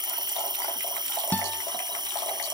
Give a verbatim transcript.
(no speech)